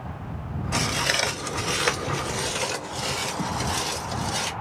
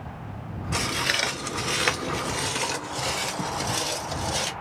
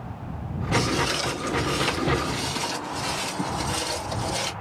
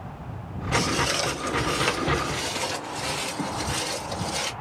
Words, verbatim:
(no speech)